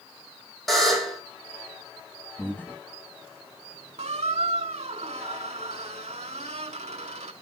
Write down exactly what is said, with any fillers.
Mm-hmm.